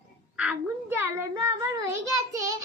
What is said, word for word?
আগুন জ্বালানো আবার হয়ে গেছে।